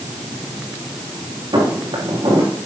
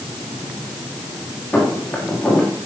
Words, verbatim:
(no speech)